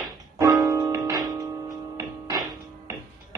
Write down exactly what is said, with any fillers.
(no speech)